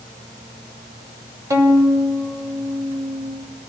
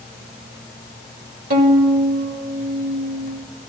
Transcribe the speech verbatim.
(no speech)